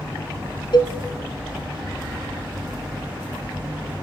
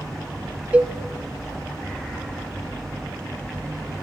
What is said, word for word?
(no speech)